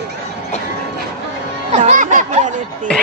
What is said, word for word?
Donna pianetti.